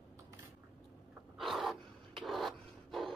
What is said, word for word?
(no speech)